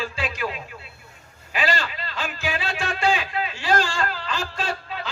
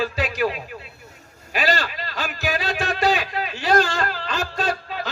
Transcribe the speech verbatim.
बोलते क्यों हो, है ना। हम कहना चाहते हैं यह आपका